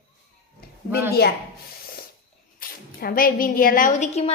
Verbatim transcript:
बिंदिया. हा बाई बिंदिया लावू दे की.